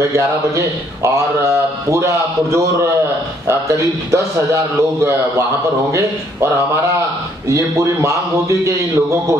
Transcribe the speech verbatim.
ग्यारह बजे और पूरा पुरजोर करीब दस हजार लोग वहां पर होंगे और हमारा ये पूरी मांग होगी कि इन लोगों को